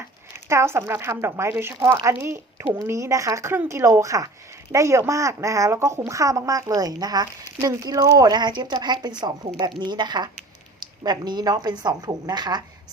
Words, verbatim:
กาวสำหรับทำดอกไม้โดยเฉพาะอันนี้ถุงนี้นะคะครึ่งกิโลค่ะได้เยอะมากนะคะแล้วก็คุ้มค่ามากๆเลยนะคะหนึ่งกิโลนะคะเจี๊ยบจะแพ็คเป็นสองถุงแบบนี้นะคะแบบนี้เนาะเป็นสองถุงนะคะ